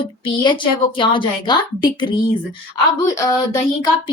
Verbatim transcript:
PH है वो क्या हो जाएगा, डिक्रीज। अब दही का